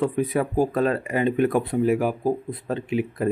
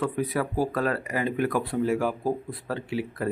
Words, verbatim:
तो फिर से आपको कलर एंड फिल का ऑप्शन मिलेगा, आपको उस पर क्लिक कर